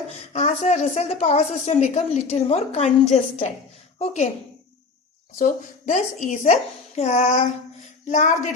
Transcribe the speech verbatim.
As a result, the power system becomes little more congested. Okay. So this is a uh, large